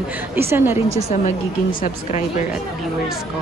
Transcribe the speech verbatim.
Isa na rin siya sa magiging subscriber at viewers ko.